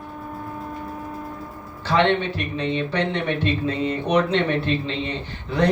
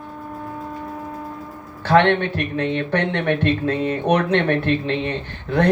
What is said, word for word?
खाने में ठीक नहीं है, पहनने में ठीक नहीं है, ओढ़ने में ठीक नहीं है,